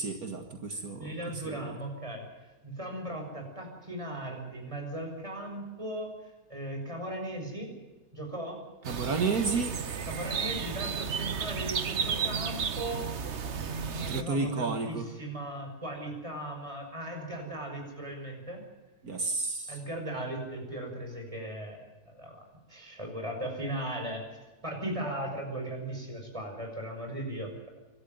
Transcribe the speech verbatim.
Sì, esatto, questo, Lilian Thuram, questo... ok. Zambrotta, Tacchinardi in mezzo al campo, eh, Camoranesi giocò? Camoranesi. Camoranesi, tanto giocatore di centrocampo. Giocatore iconico. Grandissima qualità, ma... Ah, Edgar Davids probabilmente? Yes. Edgar Davids e Piero Trese che davanti. Sciagurata finale. Partita tra due grandissime squadre, per l'amor di Dio.